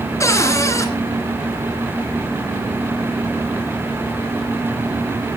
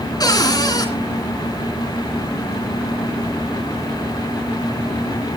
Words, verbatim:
(no speech)